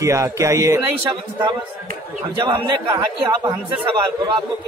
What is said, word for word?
किया क्या ये नहीं शब्द था बस। अब जब हमने कहा कि आप हमसे सवाल करो, आपको